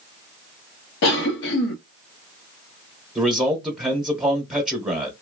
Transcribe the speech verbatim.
The result depends upon Petrograd.